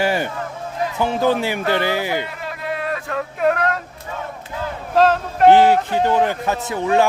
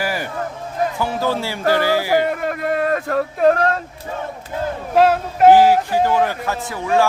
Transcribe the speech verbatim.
성도님들이 이 기도를 같이 올라